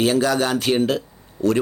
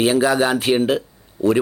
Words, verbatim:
പ്രിയങ്ക ഗാന്ധിയുണ്ട്, ഒരു